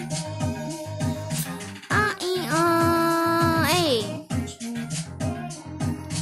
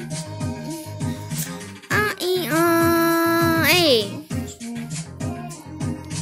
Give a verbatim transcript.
(no speech)